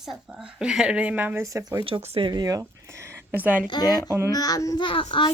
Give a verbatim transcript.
Sefa. Reymen ve Sefa'yı çok seviyor. Özellikle ee, onun... Ben de